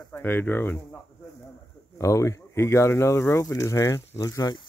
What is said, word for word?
Hey, Derwin. Oh, he got another rope in his hand. Looks like